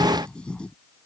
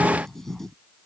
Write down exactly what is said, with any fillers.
(no speech)